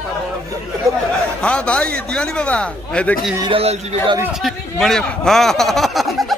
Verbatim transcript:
हाँ भाई दीवानी बाबा, देखिए हीरा लाल जी की गाड़ी बने। हाँ